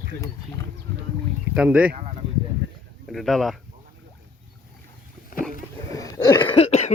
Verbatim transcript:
টান দে এটা ডালা